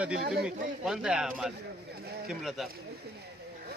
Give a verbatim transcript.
दिली तुम्ही कोणता आहे हा माल शिमलाचा?